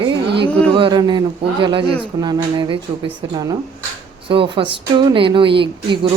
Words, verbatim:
ఈ గురువారం నేను పూజ ఎలా చేసుకున్నాను అనేది చూపిస్తున్నాను. సో ఫస్ట్ నేను ఈ ఈ గురు